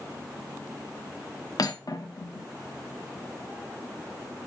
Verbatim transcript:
(no speech)